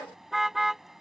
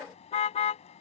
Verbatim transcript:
(no speech)